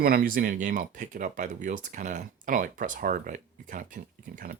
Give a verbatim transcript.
When I'm using it in a game, I'll pick it up by the wheels to kind of, I don't like press hard, but you kind of pin, you can kind of